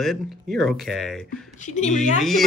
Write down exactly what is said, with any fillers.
You're okay. She didn't Evie. react to